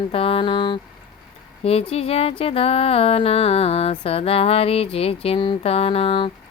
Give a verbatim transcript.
हेची ज्याचे धन सदा हरीचे चिंतन